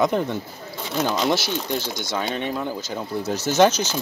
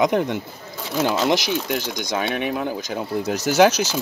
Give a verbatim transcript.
other than, you know, unless she there's a designer name on it, which I don't believe there's. There's actually some